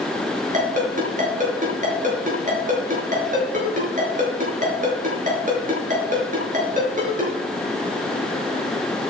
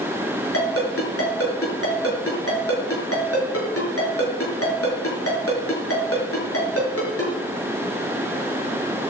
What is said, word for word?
(no speech)